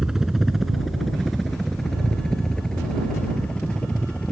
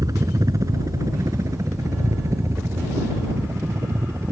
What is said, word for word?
(no speech)